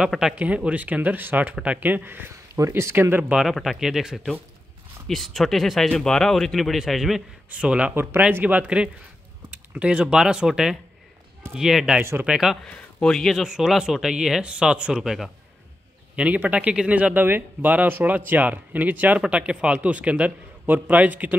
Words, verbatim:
पटाखे हैं और इसके अंदर साठ पटाखे हैं और इसके अंदर बारह पटाखे हैं, देख सकते हो। इस छोटे से साइज़ में बारह और इतनी बड़ी साइज़ में सोलह। और प्राइस की बात करें तो ये जो बारह शॉट है ये है ढाई सौ रुपये का और ये जो सोलह शॉट है ये है सात सौ रुपये का। यानी कि पटाखे कितने ज़्यादा हुए, बारह और सोलह चार, यानी कि चार पटाखे फालतू उसके अंदर। और प्राइस कितना